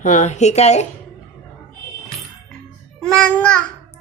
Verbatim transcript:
हा हे काय? मँगो.